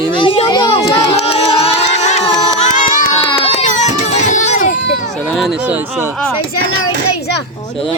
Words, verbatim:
Isa lang yan, isa, isa. Isa, isa lang, isa, isa. Isa lang.